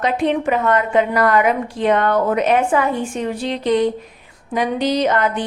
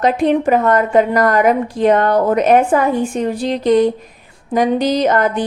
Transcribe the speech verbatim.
कठिन प्रहार करना आरंभ किया और ऐसा ही शिवजी के नंदी आदि